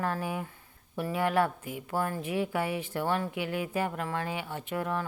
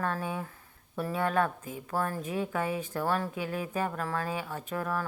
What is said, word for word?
कुण्या लाभते, पण जे काही स्तवन केले त्याप्रमाणे आचरण